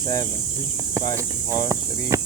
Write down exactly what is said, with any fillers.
seven, six, five, four, three,